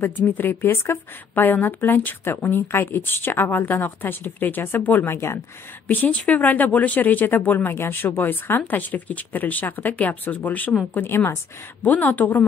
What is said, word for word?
Dmitriy Peskov bayonot bilan chiqdi. Uning qayd etishicha, avvaldanoq tashrif rejasi bo'lmagan. beshinchi fevralda bo'lishi rejada bo'lmagan. Shu bois ham tashrif kechiktirilishi haqida gap so'z bo'lishi mumkin emas. Bu noto'g'ri